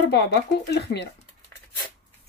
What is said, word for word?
أربعة باكو الخميره.